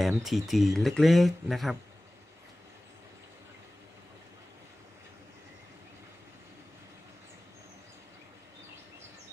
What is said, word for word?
แหลมทีๆเล็กๆนะครับ